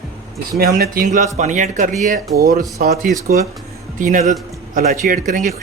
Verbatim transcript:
इसमें हमने तीन गिलास पानी ऐड कर लिया है और साथ ही इसको तीन अदद इलायची ऐड करेंगे